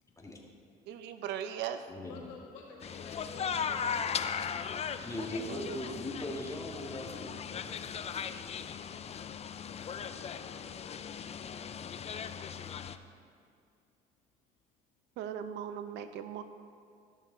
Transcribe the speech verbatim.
Ini Ibrahim. What's up? That thing is the high beginning. We're gonna say. Get that air conditioning on. Put him on him, make him more.